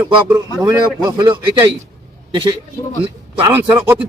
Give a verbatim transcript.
হলো এটাই যে সে কারণ ছাড়া অতীত